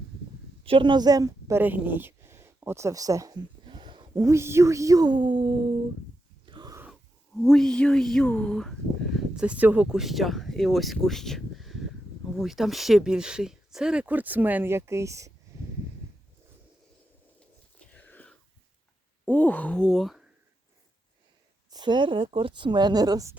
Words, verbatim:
Чорнозем, перегній. Оце все. Ой-ой-ой! Ой-ой-ой! Це з цього куща. І ось кущ. Ой, там ще більший. Це рекордсмен якийсь. Ого! Це рекордсмени ростуть.